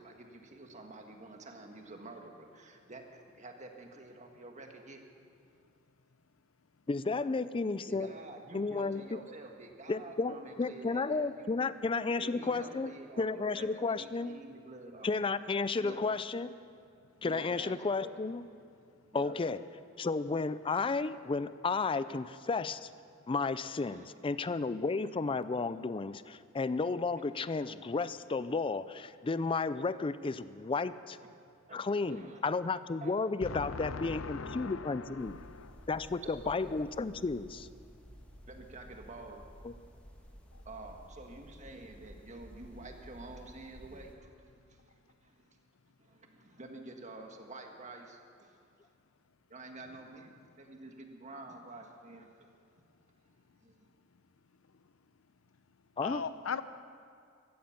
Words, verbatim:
Like if you kill somebody one time, you was a murderer. That have that been cleared off your record yet? Does that make any sense? Anyone? That, that, can I can I can I answer the question? Can I answer the question? Can I answer the question? Can I answer the question? Okay. So when I when I confessed my sins and turn away from my wrongdoings and no longer transgress the law, then my record is wiped clean. I don't have to worry about that being imputed unto me. That's what the Bible teaches. Let me jack it the ball. Uh, so you saying that you you wipe your own sins away? Let me get y'all some white rice. Y'all ain't got no meat. Let me just get the brown rice, man. I don't, I don't